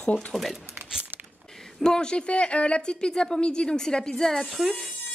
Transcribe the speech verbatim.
Trop trop belle. Bon, j'ai fait euh, la petite pizza pour midi, donc c'est la pizza à la truffe.